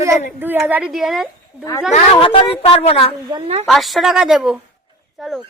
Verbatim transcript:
দুই হাজারই দিয়ে নেন। না অত দিতে পারবো না, পাঁচশো টাকা দেবো। চলো